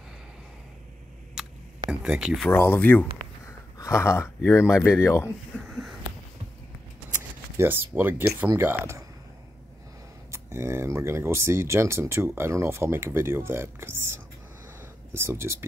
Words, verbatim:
And thank you for all of you. Haha, you're in my video. Yes, what a gift from God. And we're going to go see Jensen too. I don't know if I'll make a video of that because this will just be